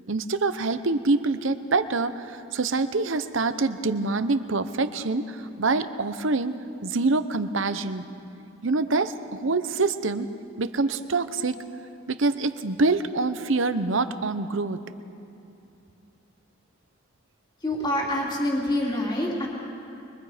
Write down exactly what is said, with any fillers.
Instead of helping people get better, society has started demanding perfection while offering zero compassion. You know, this whole system becomes toxic because it's built on fear, not on growth. You are absolutely right.